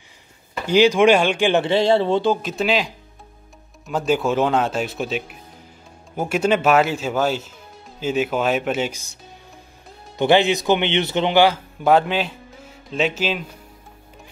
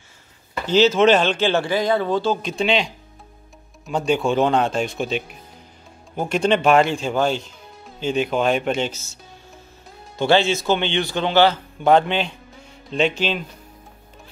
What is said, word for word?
ये थोड़े हल्के लग रहे हैं यार, वो तो कितने, मत देखो रोना आता है उसको देख के, वो कितने भारी थे भाई। ये देखो हाइपर एक्स। तो गाइज इसको मैं यूज़ करूँगा बाद में, लेकिन